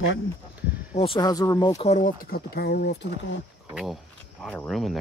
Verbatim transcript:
button. Also has a remote cut off to cut the power off to the car. Cool. A lot of room in there.